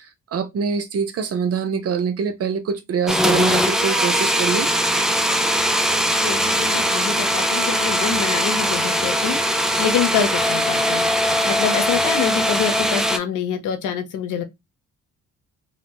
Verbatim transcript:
आपने इस चीज़ का समाधान निकालने के लिए पहले कुछ प्रयास करिए, कुछ कोशिश करिए। तो जैसे कि आपने बताया कि देखिए जिम बनाने की कोशिश करती हूँ, लेकिन कर कुछ नहीं पाती हूँ। मतलब ऐसा होता है ना कि कभी आपके पास काम नहीं है तो अचानक से मुझे लग